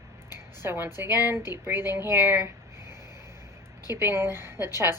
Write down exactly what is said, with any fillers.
So once again, deep breathing here, keeping the chest